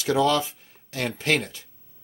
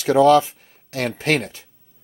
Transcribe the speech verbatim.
it off and paint it.